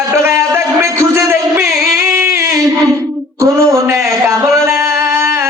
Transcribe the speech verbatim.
দেখবি খুঁজে দেখবি কোন নেক আমল